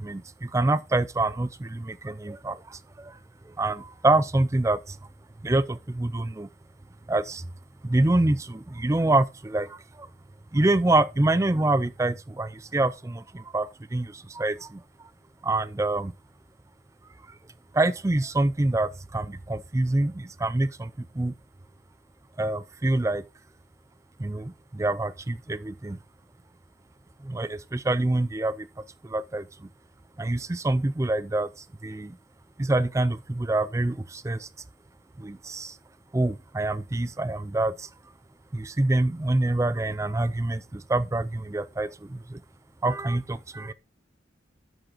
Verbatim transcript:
statement. You can have title and not really make any impact. And that's something that a lot of people don't know. That they don't need to, you don't have to like you don't even have, you might not even have a title and you still have so much impact within your society. And um, title is something that can be confusing. It can make some people uh, feel like you know they have achieved everything, right? Especially when they have a particular title. And you see some people like that, they these are the kind of people that are very obsessed with, oh, I am this, I am that. You see them whenever they're in an argument, they start bragging with their title. You say, how can you talk to me